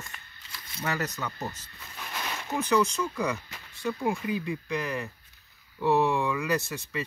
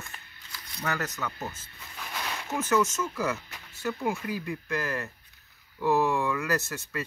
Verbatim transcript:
mai ales la post. Cum se usucă? Se pun hribii pe o lesă specială.